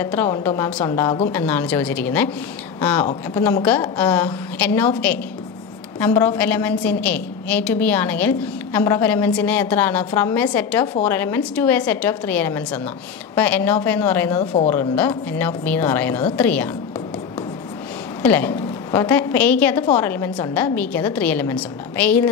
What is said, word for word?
എത്ര ഓണ്ടോമാപ്സ് ഉണ്ടാകും എന്നാണ് ചോദിച്ചിരിക്കുന്നത്. ഓക്കെ, അപ്പം നമുക്ക് N of A, number of elements in A, A to B ആണെങ്കിൽ number of elements in A എത്രയാണ്? From A set of four elements to A set of three elements എന്ന്. അപ്പോൾ എൻ ഓഫ് എ എന്ന് പറയുന്നത് four ഉണ്ട്, N of B എന്ന് പറയുന്നത് three ആണ് അല്ലേ? അപ്പോഴത്തെ എയ്ക്കകത്ത് ഫോർ എലമെൻറ്റ്സ് ഉണ്ട്, ബിക്കകത്ത് ത്രീ എലമെൻറ്റ്സ് ഉണ്ട്. അപ്പോൾ എയിൽ